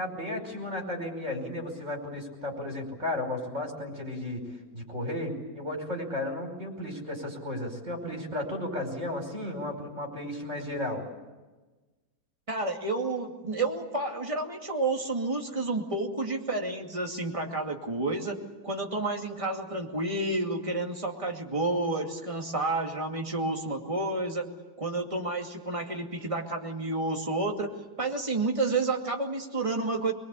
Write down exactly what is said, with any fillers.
tá bem ativo na academia ali, né? Você vai poder escutar, por exemplo, cara, eu gosto bastante ali de, de correr. Igual eu te falei, cara, eu não tenho playlist para essas coisas. Você tem uma playlist para toda ocasião, assim? Uma, uma playlist mais geral? Cara, eu, eu, eu geralmente eu ouço músicas um pouco diferentes, assim, para cada coisa. Quando eu tô mais em casa tranquilo, querendo só ficar de boa, descansar, geralmente eu ouço uma coisa. Quando eu tô mais, tipo, naquele pique da academia, eu ouço outra. Mas, assim, muitas vezes eu acabo misturando uma coisa